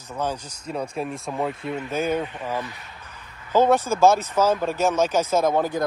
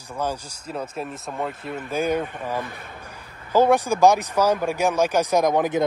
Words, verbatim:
The line is just, you know, it's going to need some work here and there. Um, whole rest of the body's fine, but again, like I said, I want to get a